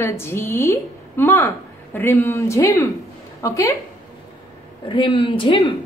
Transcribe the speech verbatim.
झी, ma, rim, झिम. Okay? Rim, झिम.